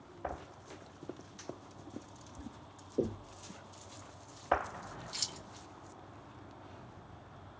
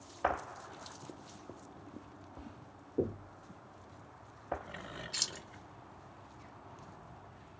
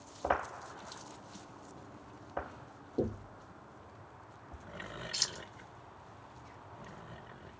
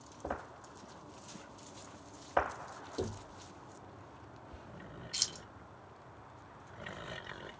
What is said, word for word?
(no speech)